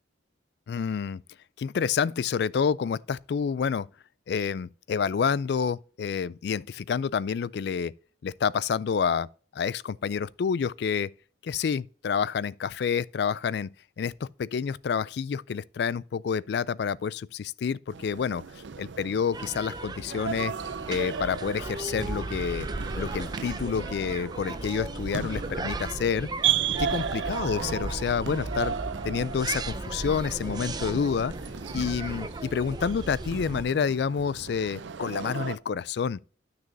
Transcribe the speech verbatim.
Mm, qué interesante y sobre todo cómo estás tú, bueno, em, evaluando, eh, identificando también lo que le, le está pasando a, a ex compañeros tuyos que, que sí, trabajan en cafés, trabajan en, en estos pequeños trabajillos que les traen un poco de plata para poder subsistir, porque bueno, el periodo, quizás las condiciones eh, para poder ejercer lo que, lo que el título que, por el que ellos estudiaron les permite hacer. Y qué complicado debe ser, o sea, bueno, estar teniendo esa confusión, ese momento de duda y, y preguntándote a ti de manera, digamos, eh, con la mano en el corazón.